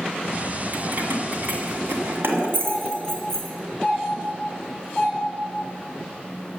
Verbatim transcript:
(no speech)